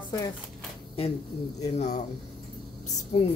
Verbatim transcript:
process and, and um, spoon